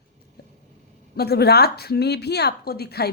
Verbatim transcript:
मतलब रात में भी आपको दिखाई